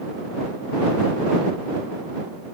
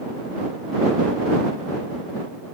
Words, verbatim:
(no speech)